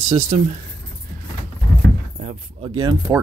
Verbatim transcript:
system. I have, again, four